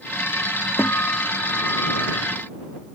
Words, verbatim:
(no speech)